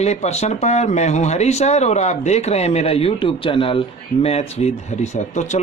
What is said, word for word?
अगले प्रश्न पर मैं हूं हरी सर और आप देख रहे हैं मेरा YouTube channel maths with Hari sir. तो चलो